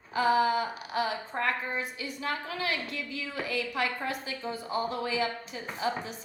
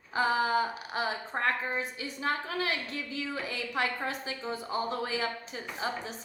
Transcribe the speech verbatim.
uh, uh, crackers is not going to give you a pie crust that goes all the way up to up the